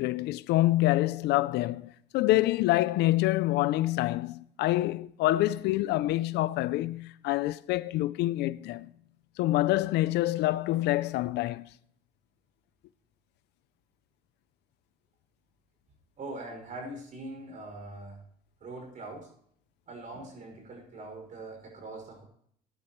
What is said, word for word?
Great. Storm carriers love them. So they like nature warning signs. I always feel a mix of awe and respect looking at them. So mothers natures love to flex sometimes. Oh, and have you seen uh, road clouds? A long cylindrical cloud uh, across the